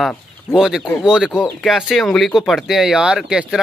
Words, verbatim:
वो देखो वो देखो कैसे उंगली को पढ़ते हैं यार, किस तरह